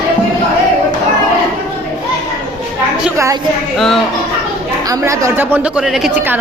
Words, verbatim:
আমরা দরজা বন্ধ করে রেখেছি কারণ